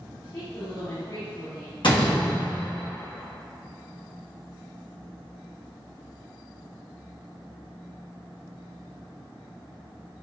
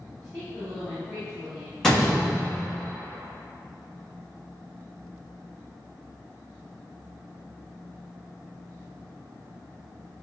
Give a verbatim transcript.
Take the low and gratefully.